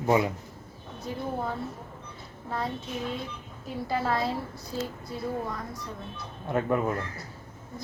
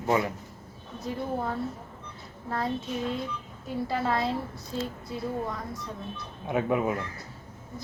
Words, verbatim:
বলেন। Zero one nine three তিনটা nine six zero one seven. আরেকবার বলেন।